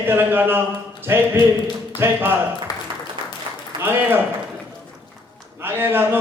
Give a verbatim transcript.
తెలంగాణ, జై భీమ్, జై భారత్. నాగయ్య గారు నాగయ్య గారు